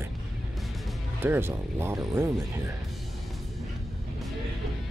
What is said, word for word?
There's a lot of room in here.